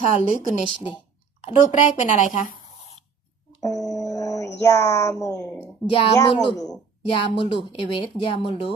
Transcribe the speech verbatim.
ค่ะหรือ gunishli รูปแรกเป็นอะไรคะเอ่อยามูยามูลูยามูลูเอเวตยามูลู